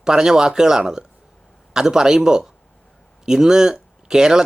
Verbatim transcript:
പറഞ്ഞ വാക്കുകളാണത്. അത് പറയുമ്പോൾ ഇന്ന് കേരള